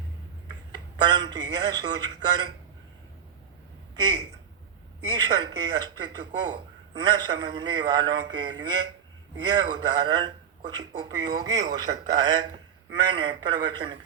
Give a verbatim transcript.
परंतु यह सोचकर कि ईश्वर के अस्तित्व को न समझने वालों के लिए यह उदाहरण कुछ उपयोगी हो सकता है, मैंने प्रवचन